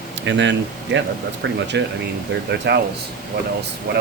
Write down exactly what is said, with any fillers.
And then, yeah, that, that's pretty much it. I mean, they're, they're towels. What else? What else?